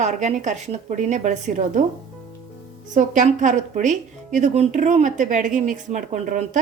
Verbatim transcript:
Organic ಅರಿಶಿಣದ ಪುಡಿನೇ ಬಳಸಿರೋದು. So ಕೆಂಪು ಖಾರದ ಪುಡಿ ಇದು ಗುಂಟೂರು ಮತ್ತು ಬ್ಯಾಡಗಿ ಮಿಕ್ಸ್ ಮಾಡ್ಕೊಂಡಿರೋಂಥ